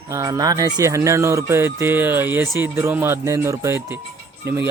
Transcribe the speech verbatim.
Non A C ಹನ್ನೆರಡು ನೂರು ರೂಪಾಯಿ ಐತಿ, ಎ ಸಿ ಇದ್ದ ರೂಮ್ ಹದಿನೈದು ನೂರು ರೂಪಾಯಿ ಐತಿ. ನಿಮಗೆ